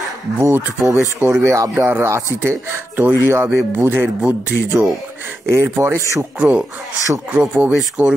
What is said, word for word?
বুধ প্রবেশ করবে আপনার রাশিতে, তৈরি হবে বুধের বুদ্ধিযোগ। এরপরে শুক্র শুক্র প্রবেশ করবে